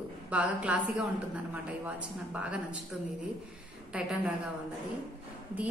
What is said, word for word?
బాగా క్లాసీగా ఉంటుంది అనమాట ఈ వాచ్. నాకు బాగా నచ్చుతుంది ఇది, టైటాన్ రాగా వాళ్ళది.